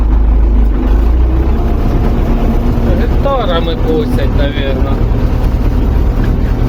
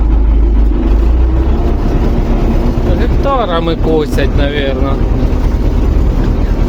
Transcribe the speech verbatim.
Гектарами косять, мабуть.